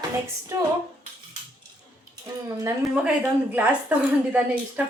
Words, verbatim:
next ನನ್ನ ಮಗ ಇದೊಂದು ಗ್ಲಾಸ್ ತೊಗೊಂಡಿದ್ದಾನೆ, ಇಷ್ಟ